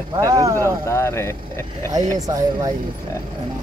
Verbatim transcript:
रुद्र अवतार है। आइए साहेब आइए।